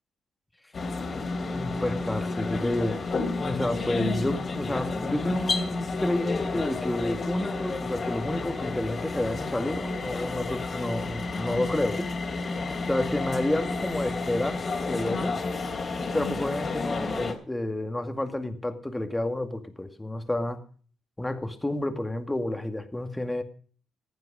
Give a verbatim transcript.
Puede estar, sí, sí, que, o sea, pues yo, o sea, yo soy un creyente de que únicos, o sea, que los únicos inteligentes que deben salir, no, no, no, no lo creo, ¿sí? O sea, que me haría como de esperar que verlo, pero pues obviamente no, eh, no hace falta el impacto que le queda a uno porque pues uno está, una costumbre, por ejemplo, o las ideas que uno tiene